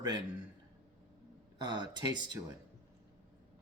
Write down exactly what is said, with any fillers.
bourbon uh, taste to it.